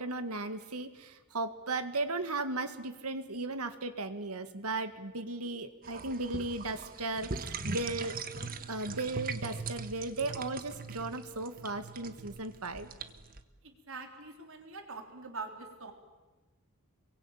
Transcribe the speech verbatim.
or Nancy Hopper, they don't have much difference even after ten years. But Billy, I think Billy, Duster, Bill, uh, Bill, Duster, Will, they all just grown up so fast in season five. Exactly. So when we are talking about this song,